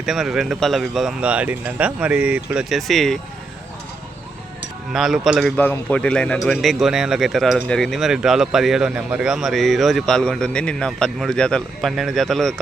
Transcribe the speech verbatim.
అయితే మరి రెండు పళ్ళ విభాగంలో ఆడిందంట. మరి ఇప్పుడు వచ్చేసి నాలుగు పళ్ళ విభాగం పోటీలు అయినటువంటి గోనెంలకు అయితే రావడం జరిగింది. మరి డ్రాలో పదిహేడవ నెంబర్గా మరి ఈరోజు పాల్గొంటుంది. నిన్న పదమూడు జతలు పన్నెండు జతలు